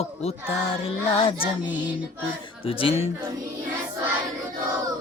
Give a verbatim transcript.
उतार ला जमीन पर तू जिन